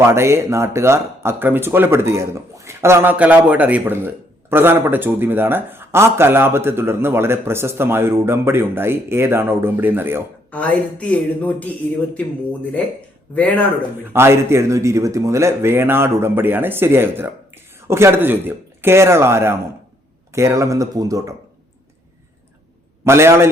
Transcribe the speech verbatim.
പടയെ നാട്ടുകാർ ആക്രമിച്ച് കൊലപ്പെടുത്തുകയായിരുന്നു. അതാണ് ആ കലാപമായിട്ട് അറിയപ്പെടുന്നത്. പ്രധാനപ്പെട്ട ചോദ്യം ഇതാണ്, ആ കലാപത്തെ തുടർന്ന് വളരെ പ്രശസ്തമായ ഒരു ഉടമ്പടി ഉണ്ടായി. ഏതാണ് ഉടമ്പടി എന്നറിയോ? ആയിരത്തി എഴുന്നൂറ്റി ഇരുപത്തി മൂന്നിലെ വേണാട് ഉടമ്പടി. ആയിരത്തി എഴുന്നൂറ്റി ഇരുപത്തി മൂന്നിലെ വേണാട് ഉടമ്പടിയാണ് ശരിയായ ഉത്തരം. ഓക്കെ, അടുത്ത ചോദ്യം. കേരളാരാമം, കേരളം എന്ന പൂന്തോട്ടം മലയാള